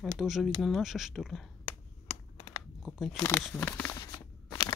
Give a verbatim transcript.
Это уже видно наше, что ли? Как интересно.